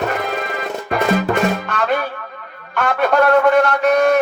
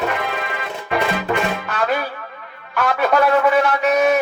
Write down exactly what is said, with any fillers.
আমি আমি হলার উপরে রানী।